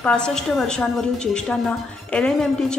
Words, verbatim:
पासष्ट वर्षांवरील ज्येष्ठांना L M M टीच्या